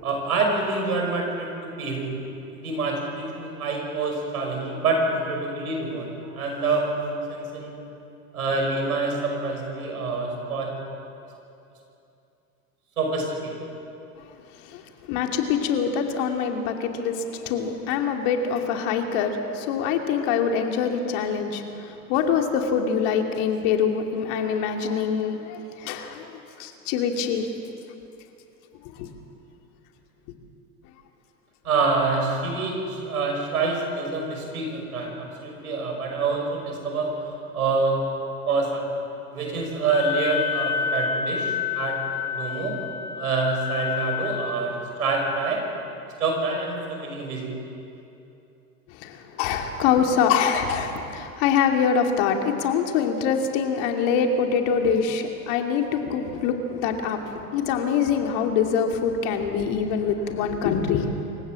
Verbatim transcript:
Uh, I really enjoyed my trip to Peru. The Machu Picchu hike was challenging but incredibly rewarding, and the food sense in uh, Lima is surprisingly uh, spo- sophisticated. Machu Picchu, that's on my bucket list too. I'm a bit of a hiker, so I think I would enjoy the challenge. What was the food you like in Peru? I'm imagining ceviche. Uh, Shili, uh, Shi's is a mystery, uh, absolutely, uh, but I also discovered uh, kosa, which is a layered uh, potato dish at Lomo, uh, saltado, uh, stir fry, stir fry, and flaming amazing. Kausa. I have heard of that. It sounds so interesting and layered potato dish. I need to cook, look that up. It's amazing how deserved food can be even with one country.